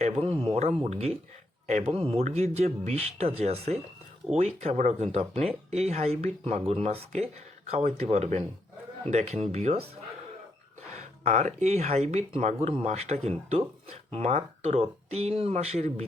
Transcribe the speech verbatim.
এবং মরা মুরগি এবং মুরগির যে বিষটা যে আছে ওই খাবারও কিন্তু আপনি এই হাইব্রিড মাগুর মাছকে খাওয়াইতে পারবেন। দেখেন ভিউয়ার্স, আর এই হাইব্রিড মাগুর মাছটা কিন্তু মাত্র তিন মাসের